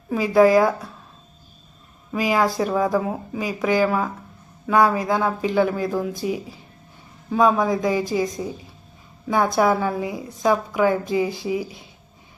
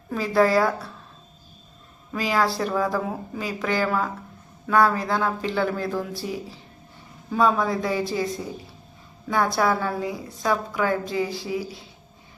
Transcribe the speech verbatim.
మీ దయ, మీ ఆశీర్వాదము, మీ ప్రేమ నా మీద, నా పిల్లల మీద ఉంచి మమ్మల్ని దయచేసి నా ఛానల్ని సబ్స్క్రైబ్ చేసి